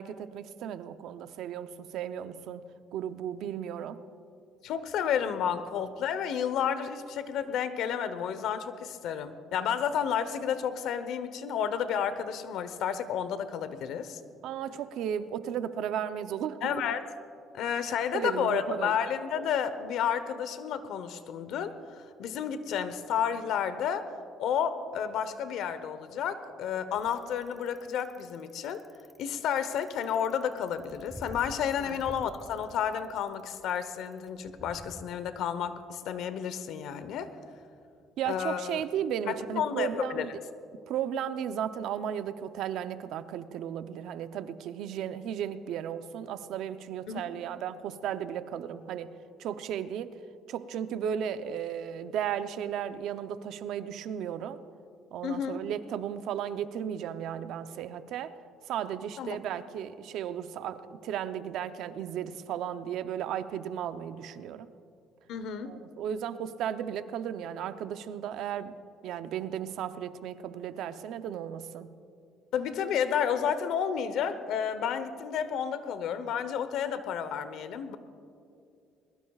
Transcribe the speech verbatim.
hareket etmek istemedim o konuda. Seviyor musun, sevmiyor musun grubu bilmiyorum. Çok severim ben Coldplay ve yıllardır hiçbir şekilde denk gelemedim. O yüzden çok isterim. Ya ben zaten Leipzig'i de çok sevdiğim için orada da bir arkadaşım var. İstersek onda da kalabiliriz. Aa çok iyi. Otele de para vermeyiz olur. Evet. Ee, şeyde de bu arada Berlin'de de bir arkadaşımla konuştum dün. Bizim gideceğimiz tarihlerde o başka bir yerde olacak. Anahtarını bırakacak bizim için. İstersek hani orada da kalabiliriz. Hani ben şeyden emin olamadım. Sen otelde mi kalmak istersin? Çünkü başkasının evinde kalmak istemeyebilirsin yani. Ya ee, çok şey değil benim için. Hani onu da yapabiliriz. Problem değil zaten Almanya'daki oteller ne kadar kaliteli olabilir. Hani tabii ki hijyen, hijyenik bir yer olsun. Aslında benim için yeterli ya. Ben hostelde bile kalırım. Hani çok şey değil. Çok çünkü böyle e, değerli şeyler yanımda taşımayı düşünmüyorum. Ondan Hı-hı. sonra laptopumu falan getirmeyeceğim yani ben seyahate. Sadece işte tamam. belki şey olursa trende giderken izleriz falan diye böyle iPad'imi almayı düşünüyorum. Hı hı. O yüzden hostelde bile kalırım yani. Arkadaşın da eğer yani beni de misafir etmeyi kabul ederse neden olmasın? Tabii tabii eder. O zaten olmayacak. Ben gittiğimde hep onda kalıyorum. Bence otele de para vermeyelim.